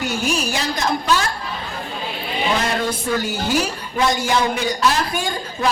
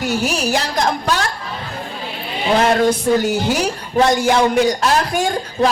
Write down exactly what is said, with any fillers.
Yang keempat, wa rusulihi wal yaumil akhir wa